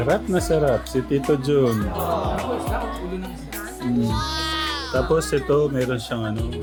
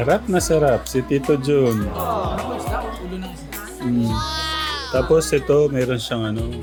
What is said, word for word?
Sarap na sarap si Tito Jun. Mm. Tapos ito, meron siyang ano,